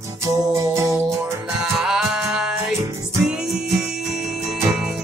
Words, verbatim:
for life.